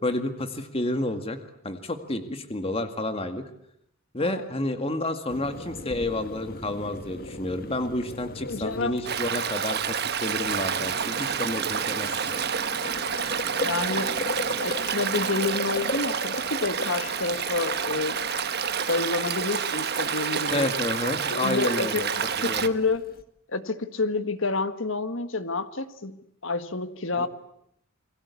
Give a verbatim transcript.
Böyle bir pasif gelirin olacak. Hani çok değil, üç bin dolar falan aylık. Ve hani ondan sonra kimseye eyvallahın kalmaz diye düşünüyorum. Ben bu işten çıksam yeni iş bulana kadar pasif gelirim varken siz hiç de mezun edemezsiniz. Yani ekstra bir gelirin oldu mu tabii ki de karşı tarafa e, sayılanabilirsin istediğin gibi. Evet evet. Aynen öyle. Öteki türlü, öteki türlü bir garantin olmayınca ne yapacaksın? Ay sonu kira